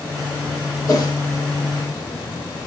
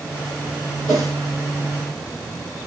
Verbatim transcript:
(no speech)